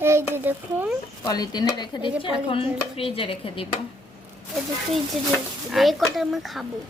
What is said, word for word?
এই যে দেখুন পলিথিনে রেখে দিচ্ছি, এখন ফ্রিজে রেখে দিব। এই যে ফ্রিজে রেখে এই কটা আমি খাবো।